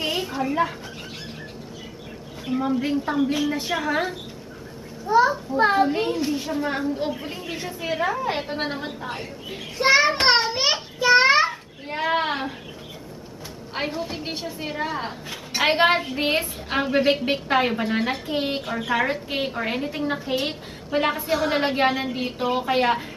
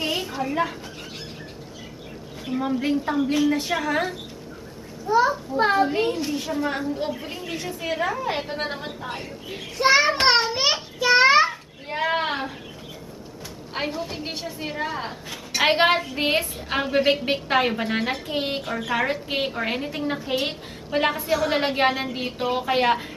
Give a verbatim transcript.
Eh, hala. Tumambling-tambling na siya, ha? Oh, hopefully, hindi siya ma hopefully, hindi siya sira. Ito na naman tayo. Siya, Mami? Siya? Yeah. I hope hindi siya sira. I got this. Ang uh, bake-bake tayo. Banana cake or carrot cake or anything na cake. Wala kasi ako lalagyanan dito. Kaya,